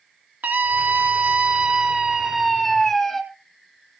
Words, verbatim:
(no speech)